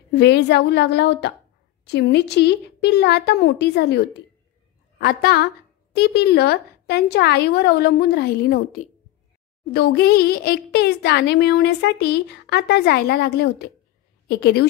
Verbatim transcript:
वेळ जाऊ लागला होता. चिमणीची पिल्लं आता मोठी झाली होती. आता ती पिल्लं त्यांच्या आईवर अवलंबून राहिली नव्हती. दोघेही एकटेच दाणे मिळवण्यासाठी आता जायला लागले होते. एके दिवशी